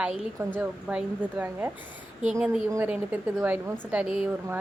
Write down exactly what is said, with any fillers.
ஐலி கொஞ்சம் பயந்துடுறாங்க. எங்கேருந்து இவங்க ரெண்டு பேருக்கு இது ஆகிடுமோன்னு சொல்லிட்டு அப்படியே ஒரு மாதிரி